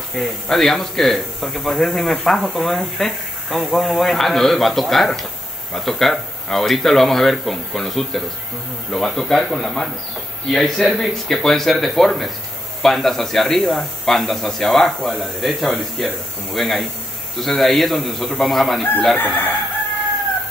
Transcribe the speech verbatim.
Que, ah, digamos que... Porque pues si me paso como es usted, ¿cómo, cómo voy a hacer? Ah, no, va a tocar, va a tocar. Ahorita lo vamos a ver con, con los úteros. Uh-huh. Lo va a tocar con la mano. Y hay cervix que pueden ser deformes. Pandas hacia arriba, pandas hacia abajo, a la derecha o a la izquierda, como ven ahí. Entonces ahí es donde nosotros vamos a manipular con la mano.